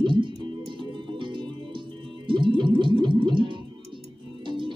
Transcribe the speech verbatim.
(no speech)